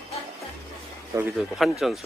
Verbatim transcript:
여기도 환전소.